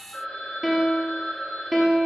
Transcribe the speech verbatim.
(no speech)